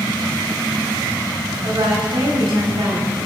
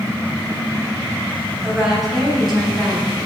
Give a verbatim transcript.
Arrived there, we turned back.